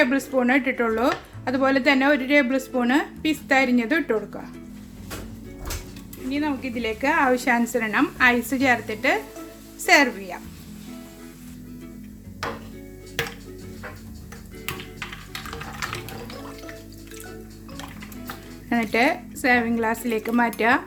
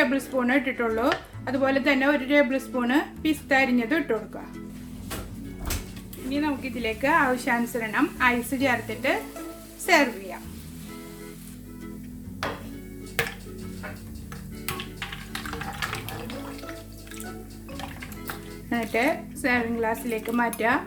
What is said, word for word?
Table spoon ഇട്ടിട്ടുള്ളൂ. അതുപോലെ തന്നെ ഒരു ടേബിൾ സ്പൂണ് പിസ്ത അരിഞ്ഞത് ഇട്ട് കൊടുക്കുക. ഇനി നമുക്കിതിലേക്ക് ആവശ്യാനുസരണം ഐസ് ചേർത്തിട്ട് സെർവ് ചെയ്യാം. എന്നിട്ട് സെർവിങ് ഗ്ലാസ്സിലേക്ക് മാറ്റുക.